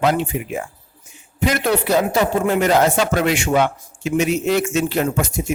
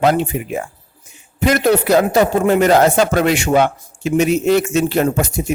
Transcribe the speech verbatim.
पानी फिर गया। फिर तो उसके अंतःपुर में मेरा ऐसा प्रवेश हुआ कि मेरी एक दिन की अनुपस्थिति